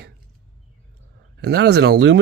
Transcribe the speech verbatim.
And that is an aluminum